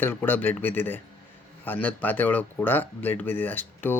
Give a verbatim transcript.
ಪಾತ್ರೆಯಲ್ಲಿ ಕೂಡ ಬ್ಲಡ್ ಬಿದ್ದಿದೆ. ಅನ್ನದ ಪಾತ್ರೆ ಒಳಗೆ ಕೂಡ ಬ್ಲಡ್ ಬಿದ್ದಿದೆ. ಅಷ್ಟು